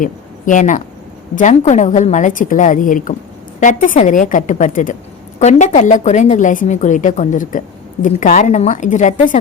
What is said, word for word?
ஏன்னா ஜங்க் உணவுகள் மலச்சிக்கலை அதிகரிக்கும், ரத்த சர்க்கரையை கட்டுப்படுத்துது. கொண்டக்கடலை குறைந்த கிளைசமிக் குறியீட்டை கொண்டிருக்கு. இதன் காரணமா இது ரத்த